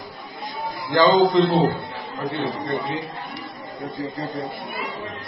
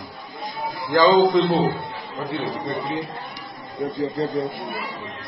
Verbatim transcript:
ìyàwó Fébò wọ́n ti rẹ̀ sí kẹ́kiri.